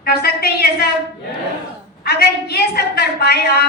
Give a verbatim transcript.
कर सकते हैं ये सब? yes. अगर ये सब कर पाए आप